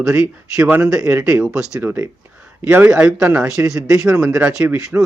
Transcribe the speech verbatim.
चौधरी शिवानंद एरटे उपस्थित होते। यावेळी आयुक्तांना श्री सिद्धेश्वर मंदिराचे विष्णू